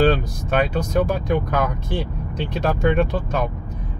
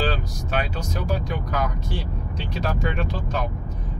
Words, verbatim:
anos, tá? Então se eu bater o carro aqui, tem que dar perda total.